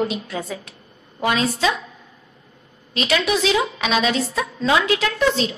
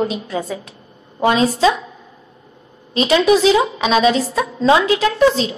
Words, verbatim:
holding present. One is the return to zero, another is the non-return to zero.